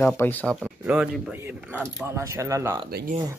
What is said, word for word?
पैसा अपना लो जी भाई अपना ताला शाला ला देंगे।